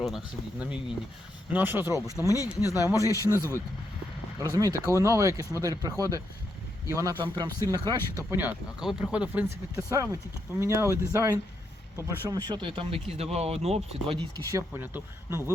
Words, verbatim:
на сидіть, на мівіні. Ну а що зробиш? Ну мені, не знаю, може я ще не звик. Розумієте, коли нова якась модель приходить, і вона там прям сильно краще, то понятно. А коли приходить, в принципі, те саме, тільки поміняли дизайн, по большому счету, і там якісь додавали одну опцію, два диски щеплення, то, ну,